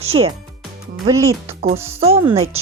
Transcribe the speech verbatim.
Ще влітку сонечко